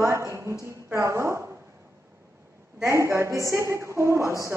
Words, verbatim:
emetic power. Then uh, they say at home also,